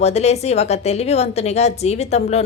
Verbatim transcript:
వదిలేసి ఒక తెలివివంతునిగా జీవితంలో